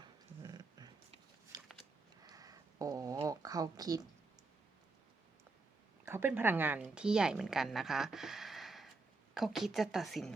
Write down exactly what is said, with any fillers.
โอ้เขาคิดเขาเป็นพลังงานที่ใหญ่เหมือนกันนะคะเขาคิดจะตัดสิน